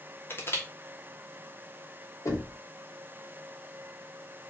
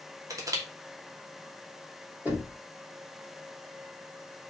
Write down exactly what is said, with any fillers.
(no speech)